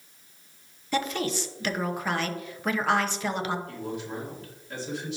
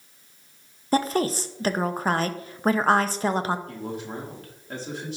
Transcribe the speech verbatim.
That face, the girl cried, when her eyes fell upon He looked round, as if his